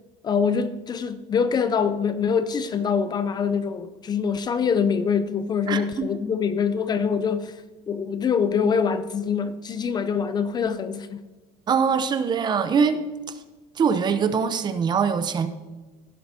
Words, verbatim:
呃，我就就是没有 get 到，没没有继承到我爸妈的那种，就是那种商业的敏锐度，或者说那种投资的敏锐度。我感觉我就我我就是我，比如我也玩基金嘛，基金嘛就玩的亏的很惨。哦，是这样，因为就我觉得一个东西你要有钱